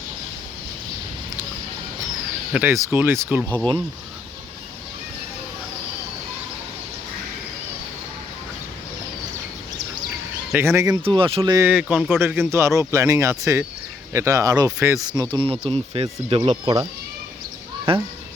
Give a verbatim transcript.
এটা school school ভবন। এখানে কিন্তু আসলে কনকর্ডের কিন্তু আরও প্ল্যানিং আছে, এটা আরও ফেজ নতুন নতুন ফেজ ডেভেলপ করা। হ্যাঁ,